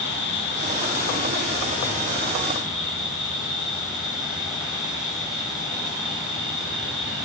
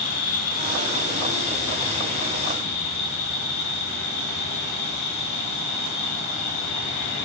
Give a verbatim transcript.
(no speech)